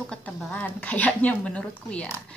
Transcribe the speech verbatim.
ketabalan kayaknya menurutku ya.